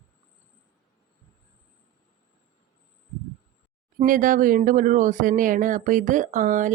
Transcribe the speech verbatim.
പിന്നെ ഇതാ വീണ്ടും ഒരു റോസ് തന്നെയാണ്. അപ്പോൾ ഇത്